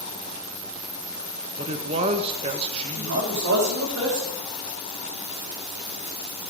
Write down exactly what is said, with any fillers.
But it was as Jesus